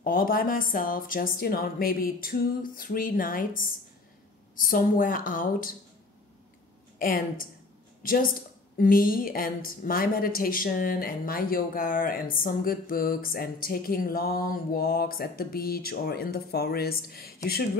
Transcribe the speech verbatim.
all by myself, just, you know, maybe two, three nights somewhere out, and just me and my meditation and my yoga and some good books and taking long walks at the beach or in the forest. You should